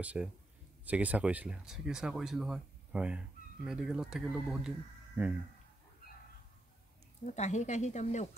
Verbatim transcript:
আছে চিকিৎসা কৰিছিলে চিকিৎসা কৰিছিল হয় হয় মেডিকেলত থাকিলো বহুত দিন হুম কাহি কাহি তামনে